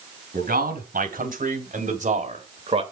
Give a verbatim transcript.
"Your God, my country, and the Tsar,"